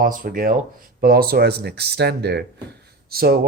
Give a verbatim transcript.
phospho-Gale, but also as an extender. So